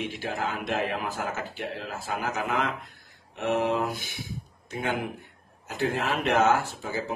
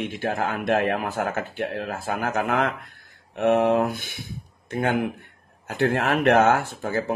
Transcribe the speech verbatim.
di daerah Anda ya, masyarakat di daerah sana, karena eh, dengan hadirnya Anda sebagai